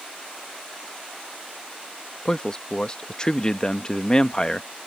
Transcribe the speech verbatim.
Teufelsbürst attributed them to the vampire,